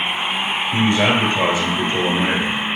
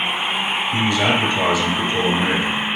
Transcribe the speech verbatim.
He's advertising for tornado.